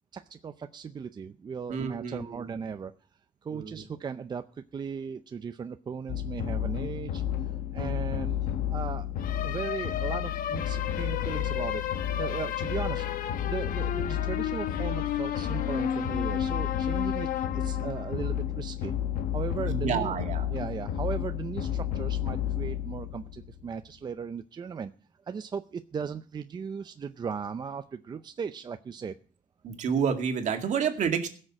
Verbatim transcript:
tactical flexibility will matter more than ever. Coaches who can adapt quickly to different opponents may have an edge, and uh, very a lot of mixed feelings about it. Uh, well, to be honest, the, the, the traditional format felt simple and familiar, so changing it is uh, a little bit risky. However, the new Yeah, yeah. yeah yeah. However, the new structures might create more competitive matches later in the tournament. I just hope it doesn't reduce the drama of the group stage, like you said. Do agree with that. So, what are your predict-